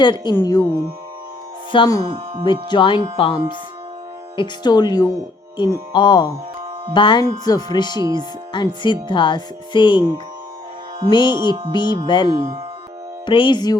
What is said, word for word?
in you, some with joined palms, extol you in awe, bands of rishis and siddhas saying, "May it be well," praise you